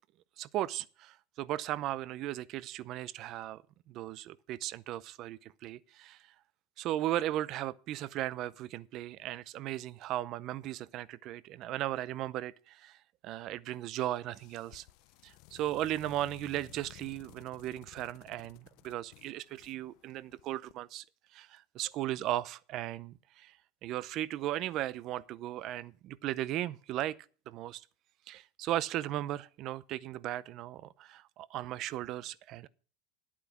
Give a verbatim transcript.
supports. So, but somehow, you know, you as a kids, you manage to have those pits and turfs where you can play. So we were able to have a piece of land where we can play, and it's amazing how my memories are connected to it. And whenever I remember it, uh, it brings joy, nothing else. So early in the morning, you let just leave, you know, wearing farron, and because e- especially you, and then the colder months, the school is off, and you're free to go anywhere you want to go, and you play the game you like the most. So I still remember, you know, taking the bat, you know, on my shoulders and